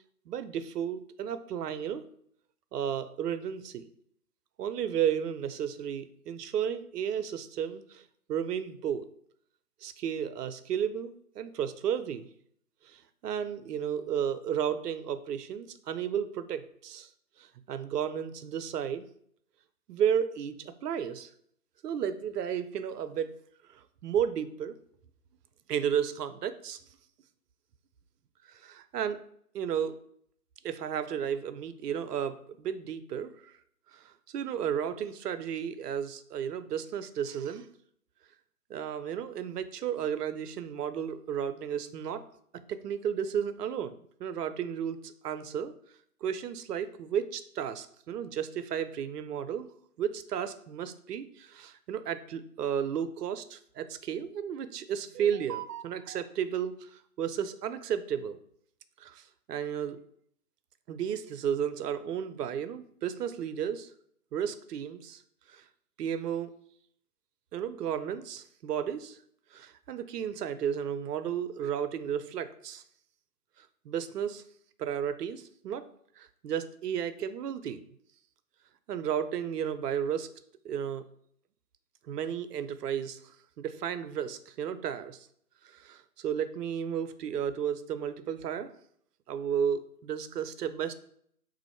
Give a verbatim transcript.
by default and applying, you know, uh, redundancy only where you know necessary, ensuring A I systems remain both scale, uh, scalable and trustworthy. And you know, uh, routing operations enable protects, and governance decide where each applies. So let me dive, you know, a bit more deeper into this context. And you know, if I have to dive a meet, you know, a bit deeper, so you know, a routing strategy as a you know business decision. Um, you know, in mature organization, model routing is not a technical decision alone. You know, routing rules answer questions like which task you know justify premium model, which task must be you know at uh, low cost at scale, and which is failure, you know, acceptable versus unacceptable. And you know, these decisions are owned by you know business leaders, risk teams, P M O, you know governance bodies. And the key insight is you know model routing reflects business priorities, not just A I capability. And routing you know by risk, you know many enterprise define risk you know tiers. So let me move to, uh, towards the multiple tier. I will discuss step by step